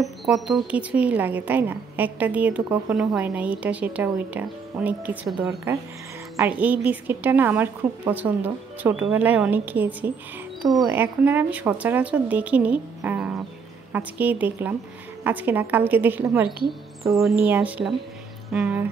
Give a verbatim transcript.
কত কিছুই লাগে, তাই না? একটা দিয়ে তো কখনো হয় না, এটা সেটা ওইটা অনেক কিছু দরকার। আর এই বিস্কিটটা না আমার খুব পছন্দ, ছোটোবেলায় অনেক খেয়েছি, তো এখন আর আমি সচরাচর দেখিনি, আজকেই দেখলাম, আজকে না কালকে দেখলাম আর কি, তো নিয়ে আসলাম।